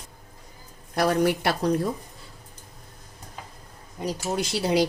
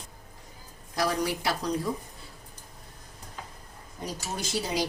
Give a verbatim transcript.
त्यावर मीठ टाकून घेऊ आणि थोडीशी धणे